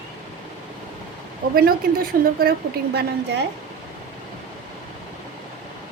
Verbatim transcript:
ওভেনেও কিন্তু সুন্দর করে পুডিং বানানো যায়।